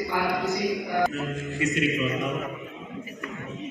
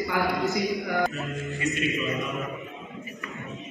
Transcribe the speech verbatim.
किसी